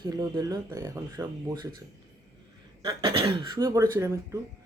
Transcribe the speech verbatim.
খেলেও দিল, তাই এখন সব বসেছে। শুয়ে পড়েছিলাম একটু,